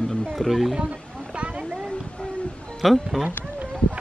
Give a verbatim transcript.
Đầm Prý hả? Ủa?